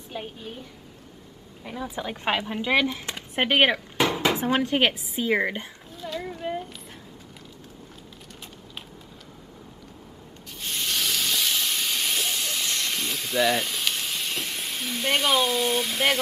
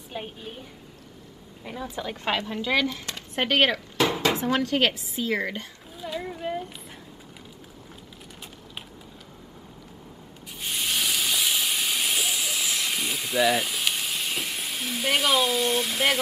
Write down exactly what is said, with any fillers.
slightly. Right now it's at like five hundred. Said to get it, so I wanted to get seared. I'm nervous. Look at that. Big old, big